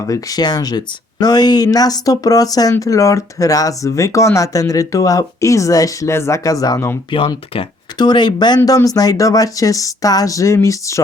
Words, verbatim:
księżyc. No i na sto procent Lord Raz wykona ten rytuał i ześle zakazaną piątkę, w której będą znajdować się starzy mistrzowie